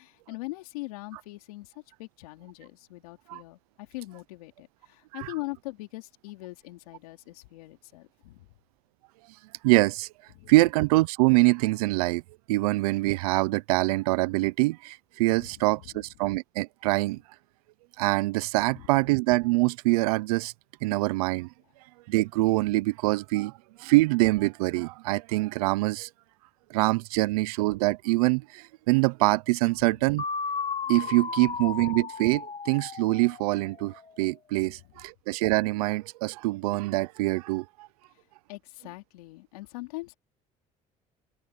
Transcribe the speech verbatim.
And when I see Ram facing such big challenges without fear, I feel motivated. I think one of the biggest evils inside us is fear itself. Yes, fear controls so many things in life. Even when we have the talent or ability, fear stops us from eh, trying. And the sad part is that most fear are just in our mind. They grow only because we feed them with worry. I think Rama's Ram's journey shows that even when the path is uncertain, if you keep moving with faith, things slowly fall into pa- place. The Shera reminds us to burn that fear too. Exactly. And sometimes